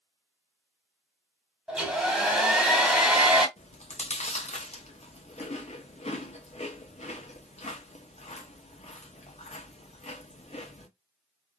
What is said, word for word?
(no speech)